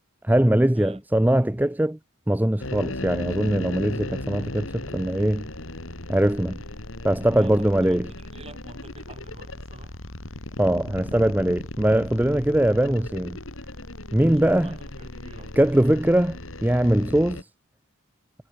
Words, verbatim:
هل ماليزيا صنعت الكاتشب؟ ما اظنش خالص، يعني اظن لو ماليزيا كانت صناعة الكاتشب كنا ايه، عرفنا. فاستبعد برضو مالي. دي لك منطقي لحد دلوقتي الصراحة. اه هنستبعد مالي، ما فاضل لنا كده يابان والصين. مين بقى جات له فكرة يعمل صوص